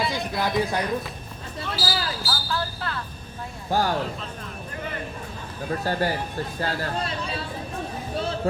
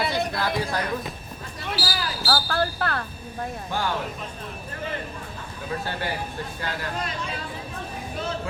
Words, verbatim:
Kasi grabe yung Cyrus. Oh, foul pa. Foul. Number seven, Susiana.